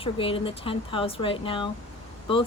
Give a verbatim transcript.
retrograde in the tenth house right now. Both